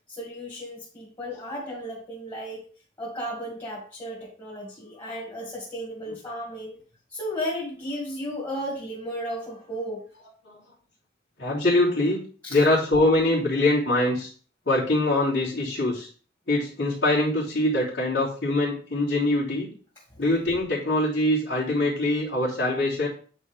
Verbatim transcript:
solutions people are developing, like a carbon capture technology and a sustainable farming, so where it gives you a glimmer of a hope. Absolutely, there are so many brilliant minds working on these issues. It's inspiring to see that kind of human ingenuity. Do you think technology is ultimately our salvation?